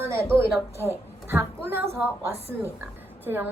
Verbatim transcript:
이번에도 이렇게 다 꾸며서 왔습니다. 제 영